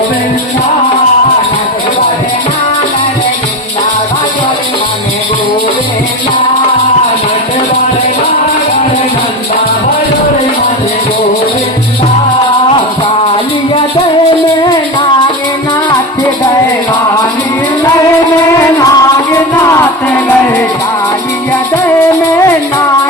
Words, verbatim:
नाग नाथ गए कालिया दे में नाग